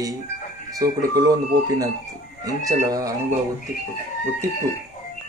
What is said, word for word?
ಸೋಕುಡೆ ಕುಲೊಂದು ಪೋಪಿನತ್ತು ಇಂಚಲ ಅನುಭವ ಗೊತ್ತಿಪ್ಪು ಗೊತ್ತಿಪ್ಪು